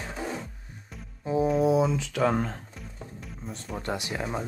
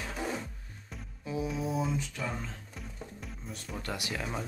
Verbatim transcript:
Und dann müssen wir das hier einmal